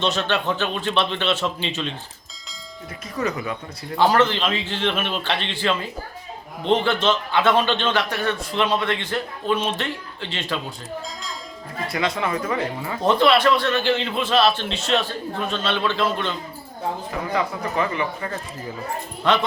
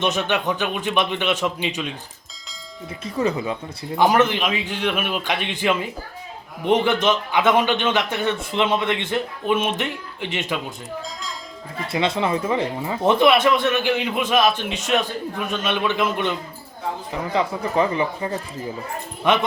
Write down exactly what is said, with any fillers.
দশ হাজার টাকা খরচা করছি, বাদ বাকি টাকা সব নিয়ে চলে গেছে। এটা কী করে হলো আপনার ছেলে? আমরা তো আমি ওখানে কাজে গেছি, আমি বউকে আধা ঘন্টার জন্য ডাক্তার কাছে সুগার মাপাতে গেছে, ওর মধ্যেই এই জিনিসটা করছে। কি চেনাশোনা হতে পারে মনে হয়? হয়তো আশেপাশে কেউ ইনফরমেশন আছে, নিশ্চয়ই আছে ইনফরমেশন, নাহলে পরে কেমন করে? তার মধ্যে আপনার তো কয়েক লক্ষ টাকা চুরি গেল। হ্যাঁ।